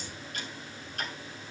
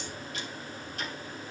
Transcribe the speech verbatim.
(no speech)